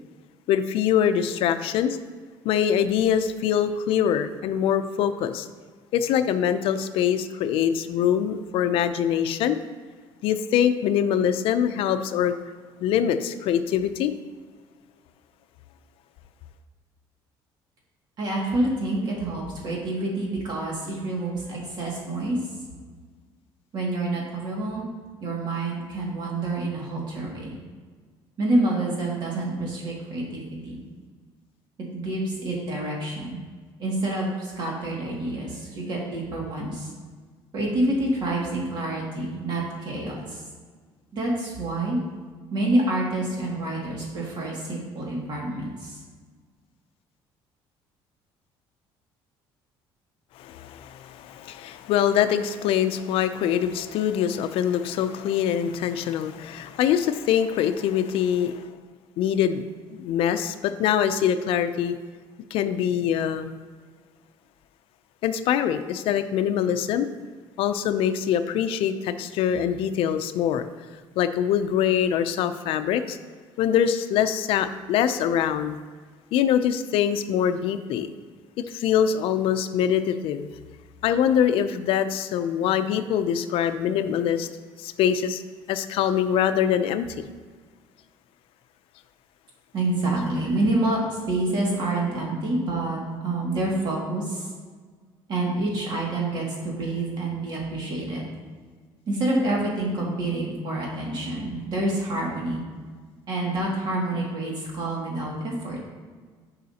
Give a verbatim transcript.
With fewer distractions, my ideas feel clearer and more focused. It's like a mental space creates room for imagination. Do you think minimalism helps or limits creativity? I actually think it helps creativity because it removes excess noise. When you're not overwhelmed, your mind can wander in a healthier way. Minimalism doesn't restrict creativity, it gives it direction. Instead of scattered ideas, you get deeper ones. Creativity thrives in clarity, not chaos. That's why many artists and writers prefer simple environments. Well, that explains why creative studios often look so clean and intentional. I used to think creativity needed mess, but now I see the clarity can be uh, inspiring. Aesthetic minimalism also makes you appreciate texture and details more, like a wood grain or soft fabrics. When there's less sou- less around, you notice things more deeply. It feels almost meditative. I wonder if that's uh, why people describe minimalist spaces as calming rather than empty. Exactly. Minimal spaces aren't empty, but um, they're focused, and each item gets to breathe and be appreciated. Instead of everything competing for attention, there is harmony, and that harmony creates calm without effort.